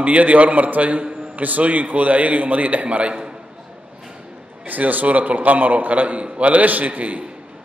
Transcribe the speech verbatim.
biyadii hormartay qisooyinkooda ayagii ummadii dhex maray sida suuratul qamar oo kale waa laga sheekay